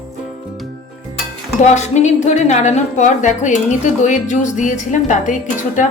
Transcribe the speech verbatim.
দশ মিনিট ধরে নাড়ানোর পর দেখো, এমনি তো দইয়ের জুস দিয়েছিলাম, তাতে কিছুটা